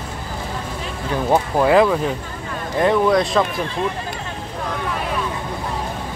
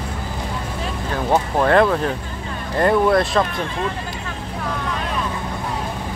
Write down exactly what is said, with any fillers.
You can walk forever here. Everywhere shops and food.